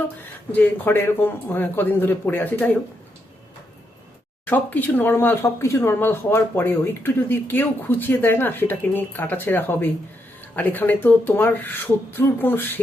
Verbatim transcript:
যে ঘরে এরকম কদিন ধরে পড়ে আছে। যাই হোক, সব কিছু নর্মাল সব কিছু নর্মাল হওয়ার পরেও একটু যদি কেউ খুঁচিয়ে দেয় না, সেটাকে নিয়ে কাটাছেঁড়া হবেই। আর এখানে তো তোমার শত্রুর কোনো